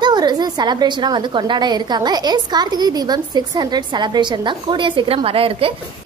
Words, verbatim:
ஒரு செலிப்ரேஷனா வந்து கொண்டாட இருக்காங்க. S Karthigai Deepam six hundred celebration தான் கூடிய சீக்கிரம் வர இருக்கு.